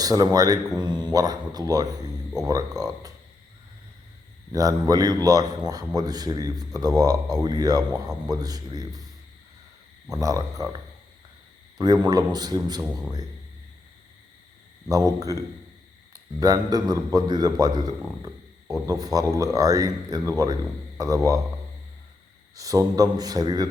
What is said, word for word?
അസ്സലാമു അലൈക്കും വറഹ്മത്തുള്ളാഹി വബറകാത്ത്. ഞാൻ വലിയുല്ലാഹി മുഹമ്മദ് ഷരീഫ് അഥവാ ഔലിയ മുഹമ്മദ് ഷരീഫ് മണ്ണാർക്കാട്. പ്രിയമുള്ള മുസ്ലിം സമൂഹമേ, നമുക്ക് രണ്ട് നിർബന്ധിത ബാധ്യതകളുണ്ട്. ഒന്ന് ഫർള് ഐൻ എന്ന് പറയും, അഥവാ സ്വന്തം ശരീരത്തിൽ